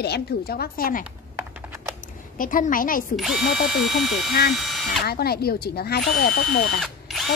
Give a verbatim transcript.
Để em thử cho các bác xem này. Cái thân máy này sử dụng motor từ không kể than. Đấy, con này điều chỉnh được hai tốc, đây là tốc một này.